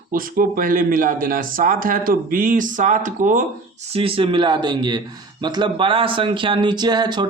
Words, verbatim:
उसको पहले मिला देना है। सात है तो बी सात को सी से मिला देंगे, मतलब बड़ा संख्या नीचे है, छोटा